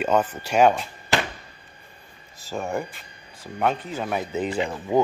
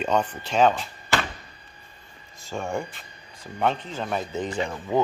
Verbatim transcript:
the Eiffel Tower. So, some monkeys, I made these out of wood.